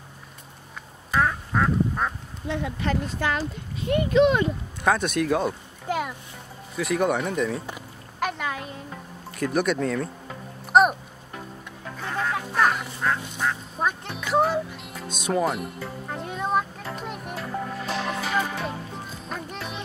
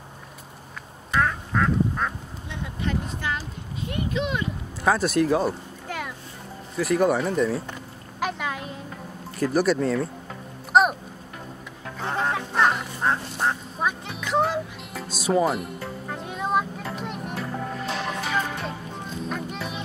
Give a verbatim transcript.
There's a penny stand. Seagull. That's a seagull. There. It's a seagull island, Amy. A lion. Kid, look at me, Amy. Oh. What's it called? Swan.